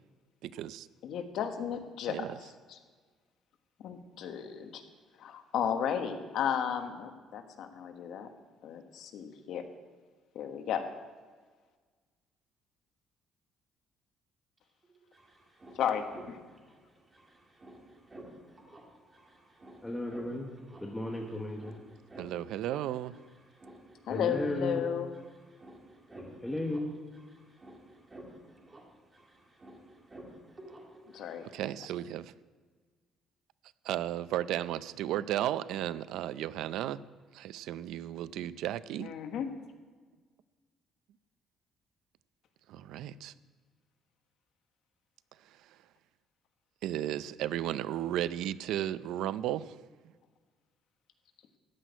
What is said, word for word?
because... Yeah, doesn't it just? Yeah. Indeed. Alrighty, um, that's not how I do that. Let's see here. Here we go. Sorry. Hello everyone. Good morning, Commander. Hello, hello. Hello, hello. Hello. Sorry. Okay, so we have uh, Vardan wants to do Ordell, and uh, Johanna, I assume you will do Jackie. Mm-hmm. All right. Is everyone ready to rumble?